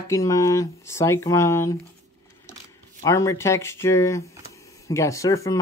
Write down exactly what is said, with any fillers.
Mine, Psych Mine, Armor Texture. We got Surfer Mine.